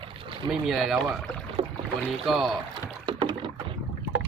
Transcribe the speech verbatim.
ไม่มีอะไรแล้วอ่ะตัวนี้ก็